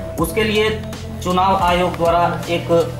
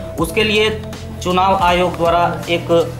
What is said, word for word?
उसके लिए चुनाव आयोग द्वारा एक